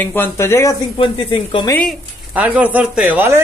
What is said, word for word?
En cuanto llegue a cincuenta y cinco mil, hago el sorteo, ¿vale?